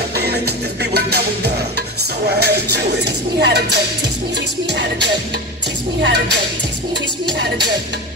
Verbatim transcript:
So I had to do it. Teach me how to duck. Teach me, teach me how to duck. Teach me how to duck. Teach me, teach me how to duck.